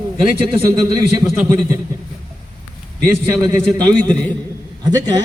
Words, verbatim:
ಗಣೇಶ ಚತುರ್ಥಿ ಸಂದರ್ಭದಲ್ಲಿ ವಿಷಯ ಪ್ರಸ್ತಾಪ ಮಾಡಿದ್ದೆ ಡಿ ಎಸ್ ಪಿ ಸಾಹೇಬ್ರ ಅಧ್ಯಕ್ಷತೆ ತಾವಿದ್ರೆ ಅದಕ್ಕೆ